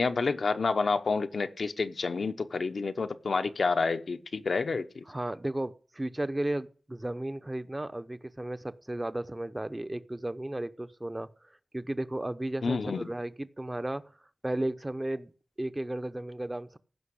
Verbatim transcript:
या भले घर ना बना पाऊं लेकिन एटलीस्ट एक जमीन तो खरीद ही नहीं, तो मतलब तुम्हारी क्या राय है कि ठीक रहेगा ये चीज? हाँ देखो, फ्यूचर के लिए जमीन खरीदना अभी के समय सबसे ज्यादा समझदारी है। एक तो जमीन और एक तो सोना। क्योंकि देखो अभी जैसा हम्म चल हम्म। रहा है कि तुम्हारा, पहले एक समय एक एकड़ का जमीन का दाम